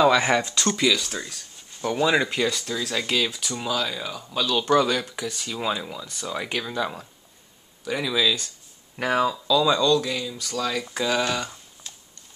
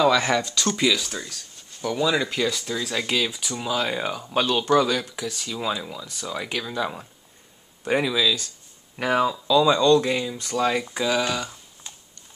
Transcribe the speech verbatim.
Now I have two P S threes, but one of the P S threes I gave to my uh, my little brother because he wanted one, so I gave him that one. But anyways, now all my old games like uh,